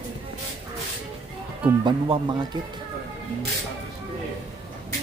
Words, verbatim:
Kumbanwa mga kit.